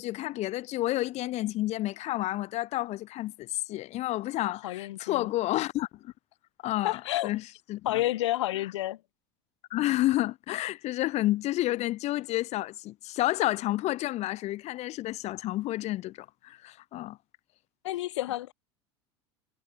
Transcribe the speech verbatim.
剧，看别的剧，我有一点点情节没看完，我都要倒回去看仔细，因为我不想错过。嗯，好认真，好认真。就是很，就是有点纠结小，小小强迫症吧，属于看电视的小强迫症这种。嗯，那你喜欢